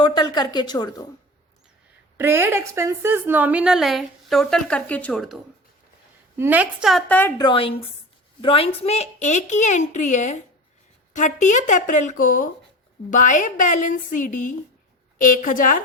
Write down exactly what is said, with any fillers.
Total करके छोड़ दो। ट्रेड एक्सपेंसेस नॉमिनल है, टोटल करके छोड़ दो। नेक्स्ट आता है ड्राइंग्स। ड्राइंग्स में एक ही एंट्री है, थर्टियथ अप्रैल को बाय बैलेंस सीडी एक हजार,